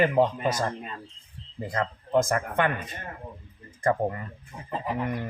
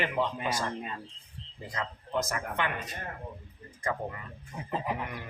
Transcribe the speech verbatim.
เป็นบ่พอสักนี่ครับพอสักฟันครับผมอืม